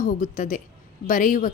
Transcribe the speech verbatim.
ಹೋಗುತ್ತದೆ. ಬರೆಯುವ